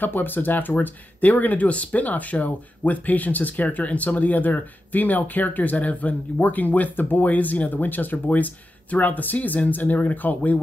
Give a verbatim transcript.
couple episodes afterwards, they were going to do a spin-off show with Patience's character and some of the other female characters that have been working with the boys, you know, the Winchester boys, throughout the seasons, and they were going to call it Way